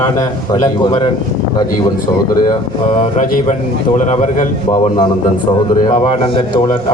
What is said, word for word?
இளங்குமரன் ரஜீவன் சகோதரர் ரஜீவன் தோழர் அவர்கள் பவானந்தன் சகோதரர் பவானந்தன் தோழர்